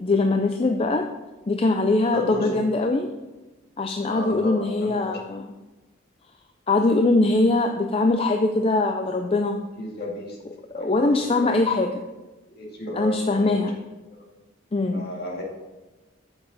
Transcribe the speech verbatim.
دي لما نزلت بقى دي كان عليها ضجة جامدة قوي عشان قعدوا يقولوا ان هي قعدوا يقولوا ان هي بتعمل حاجة كده على ربنا وانا مش فاهمة اي حاجة انا مش فاهماها امم